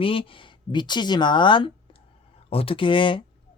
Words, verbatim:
미치지만 어떻게